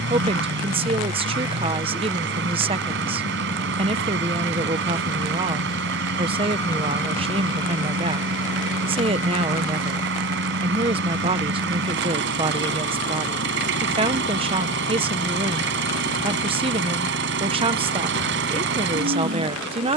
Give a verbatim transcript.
hoping to conceal its true cause even from his seconds. And if there be any that will call me wrong, or say of me wrong, or shame behind my back, say it now or never. And here is my body to make it good, body against body. He found Beauchamp, hastened the ring. On perceiving him, Beauchamp stopped. Inquiries, Albert, do not